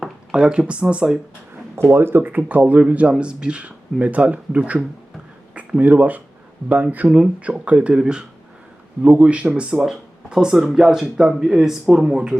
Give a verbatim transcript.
ayak yapısına sahip, kolaylıkla tutup kaldırabileceğimiz bir metal döküm tutma yeri var. BenQ'nun çok kaliteli bir logo işlemesi var. Tasarım gerçekten bir e-spor monitörü.